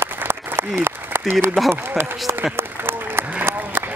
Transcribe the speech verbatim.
I tiro da festa.